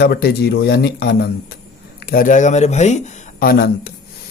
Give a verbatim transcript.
छह बटे जीरो यानी अनंत। क्या आ जाएगा मेरे भाई? अनंत।